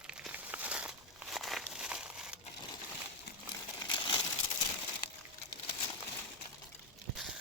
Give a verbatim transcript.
(no speech)